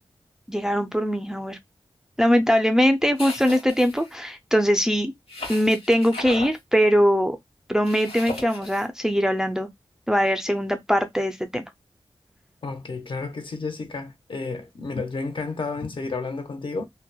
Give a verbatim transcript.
Llegaron por mí, Howard. Lamentablemente, justo en este tiempo. Entonces sí, me tengo que ir, pero prométeme que vamos a seguir hablando. Va a haber segunda parte de este tema. Ok, claro que sí, Jessica. Eh, mira, yo encantado en seguir hablando contigo.